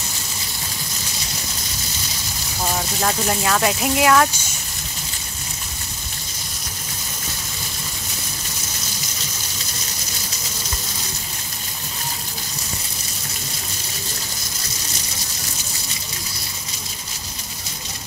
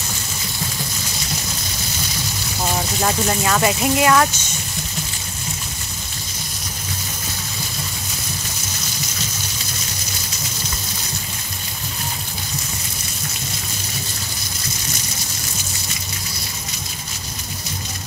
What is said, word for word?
और दूल्हा दुल्हन यहाँ बैठेंगे आज।